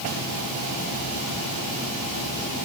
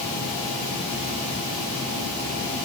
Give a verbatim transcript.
(no speech)